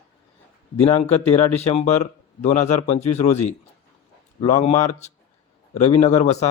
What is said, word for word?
दिनांक तेरा डिसेंबर दोन हजार पंचवीस रोजी लाँग मार्च रविनगर वसाहत